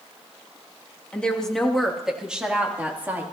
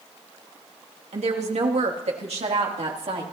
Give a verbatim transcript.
And there was no work that could shut out that sight.